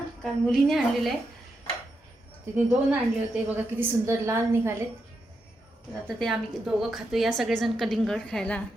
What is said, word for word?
काय मुलीने आणलेलं आहे, तिने दोन आणले होते बघा, किती सुंदर लाल निघालेत. तर आता ते आम्ही दोघं खातो. या सगळेजण कलिंगड खायला